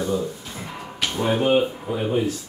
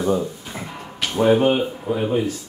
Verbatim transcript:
whatever, whatever, whatever is